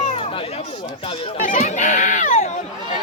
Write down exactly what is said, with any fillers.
Está bien, está bien.